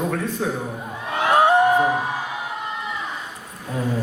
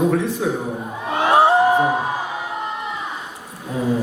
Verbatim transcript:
욕을 했어요. 그래서 어,